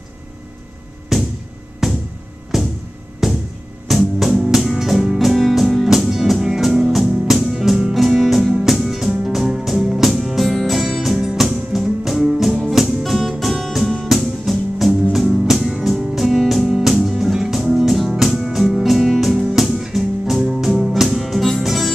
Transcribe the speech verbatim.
(no speech)